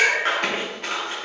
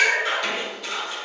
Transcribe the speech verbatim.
(no speech)